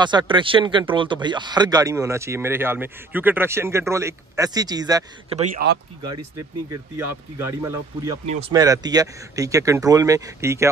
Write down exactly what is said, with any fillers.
ऐसा traction control तो भाई हर गाड़ी में होना चाहिए मेरे ख्याल में, क्योंकि ट्रैक्शन कंट्रोल एक ऐसी चीज़ है कि भाई आपकी गाड़ी स्लिप नहीं करती, आपकी गाड़ी मतलब पूरी अपनी उसमें रहती है, ठीक है, कंट्रोल में, ठीक है।